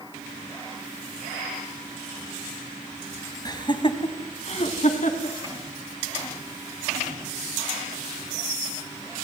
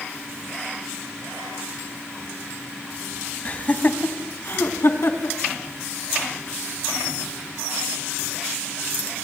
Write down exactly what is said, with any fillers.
(no speech)